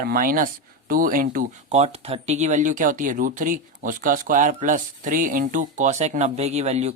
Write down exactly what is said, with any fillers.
minus two into cot thirty की value क्या होती है रूट थ्री, उसका square plus three into cosec नब्बे की वैल्यू